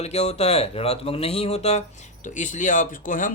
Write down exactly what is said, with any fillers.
क्या होता है, ऋणात्मक नहीं होता। तो इसलिए आप इसको हम